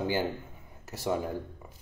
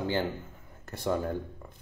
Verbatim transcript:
también que son el